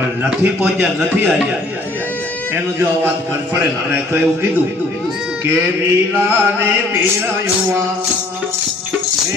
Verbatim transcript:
નથી પહોંચ્યા નથી આવ્યા એનો જો વાત ઘર પડે ને તો એવું કીધું કે લીલા ને પીરાયો